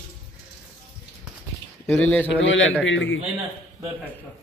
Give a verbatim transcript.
relation वाली field की